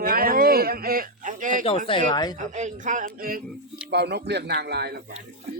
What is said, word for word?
เองเองเองเองเจ้าใส่หลายครับเองข้าวเองเบานกเรียกนางลายละกัน